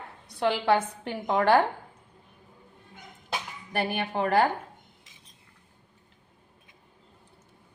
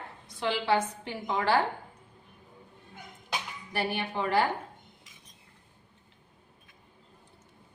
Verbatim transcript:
ಸ್ವಲ್ಪ ಅರ್ಶಿನ ಪೌಡರ್, ಧನಿಯಾ ಪೌಡರ್,